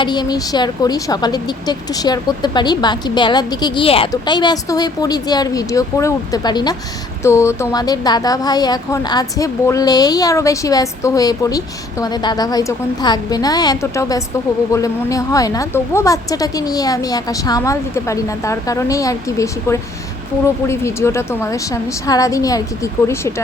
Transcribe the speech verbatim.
পারি আমি শেয়ার করি, সকালের দিকটা একটু শেয়ার করতে পারি, বাকি বেলার দিকে গিয়ে এতটাই ব্যস্ত হয়ে পড়ি যে আর ভিডিও করে উঠতে পারি না। তো তোমাদের দাদা ভাই এখন আছে বললেই আরও বেশি ব্যস্ত হয়ে পড়ি। তোমাদের দাদা ভাই যখন থাকবে না এতটাও ব্যস্ত হবো বলে মনে হয় না, তবুও বাচ্চাটাকে নিয়ে আমি একা সামাল দিতে পারি না, তার কারণেই আর কি বেশি করে পুরোপুরি ভিডিওটা তোমাদের সামনে সারাদিনই আর কি কী করি সেটা